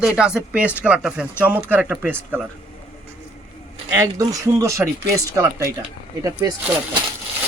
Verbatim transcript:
এটা আছে পেস্ট কালারটা फ्रेंड्स, চমৎকার একটা পেস্ট কালার, একদম সুন্দর শাড়ি। পেস্ট কালারটা এটা এটা পেস্ট কালারটা